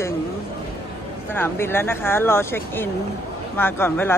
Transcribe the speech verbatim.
ถึงสนามบินแล้วนะคะรอเช็คอินมาก่อนเวลา